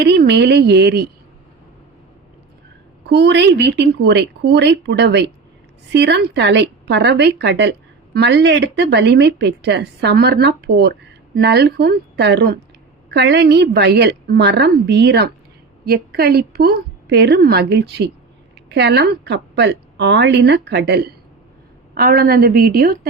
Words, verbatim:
ஏரி மேலே ஏரி. கூரை வீட்டின் கூரை. கூரை புடவை. சிரம் தலை. பறவை கடல். மல்லெடுத்து வலிமை பெற்ற. சமர்னா போர். நல்கும் தரும். களனி வயல். மரம் வீரம். எக்களிப்பு பெரும் மகிழ்ச்சி. கலம் கப்பல். ஆளின கடல். அவ்வளோதான் இந்த வீடியோ.